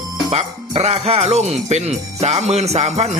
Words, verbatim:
ปรับราคาลงเป็น สามหมื่นสามพัน